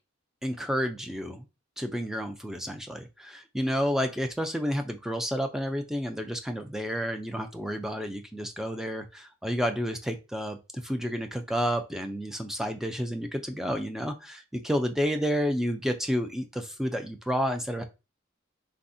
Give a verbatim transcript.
encourage you to bring your own food essentially. You know, like, especially when they have the grill set up and everything and they're just kind of there and you don't have to worry about it. You can just go there. All you gotta do is take the the food you're gonna cook up and use some side dishes and you're good to go, you know? You kill the day there, you get to eat the food that you brought instead of